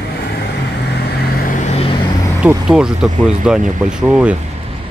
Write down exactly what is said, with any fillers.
Тут тоже такое здание большое.